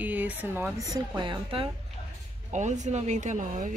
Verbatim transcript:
E esse nove e cinquenta, onze e noventa e nove.